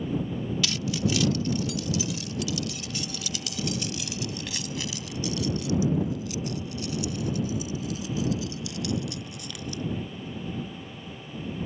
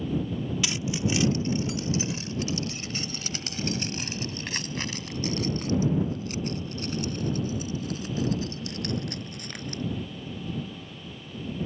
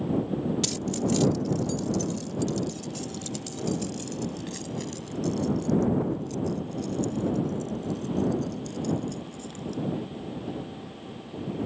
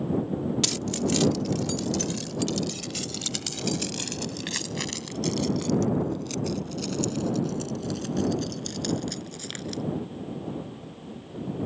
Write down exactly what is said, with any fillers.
(no speech)